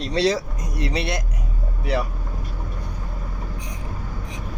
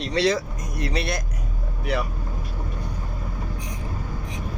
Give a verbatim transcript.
อีกไม่เยอะอีกไม่แยะเดียว